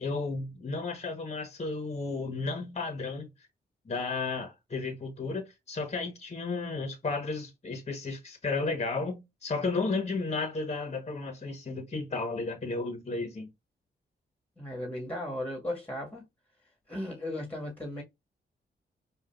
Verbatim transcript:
Eu não achava massa o não padrão da T V Cultura, só que aí tinha uns quadros específicos que era legal, só que eu não lembro de nada da, da programação em si, do que tal ali, daquele roleplayzinho. Era bem da hora, eu gostava. Eu gostava também.